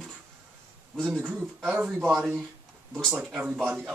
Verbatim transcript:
within the group, everybody looks like everybody else.